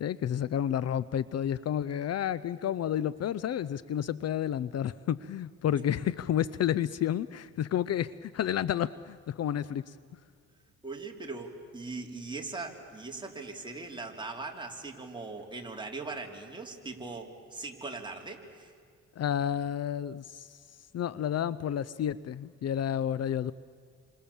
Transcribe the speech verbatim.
Sí, que se sacaron la ropa y todo, y es como que, ah, qué incómodo. Y lo peor, ¿sabes? Es que no se puede adelantar, porque como es televisión, es como que, adelántalo, es como Netflix. Oye, pero, ¿y, y esa, y esa teleserie la daban así como en horario para niños, tipo cinco de la tarde? Ah, s- no, la daban por las siete y era horario adulto.